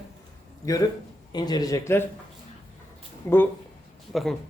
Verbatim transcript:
görüp inceleyecekler. Bu bakın